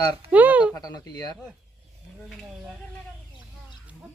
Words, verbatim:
ফাটানো ক্লিয়ার।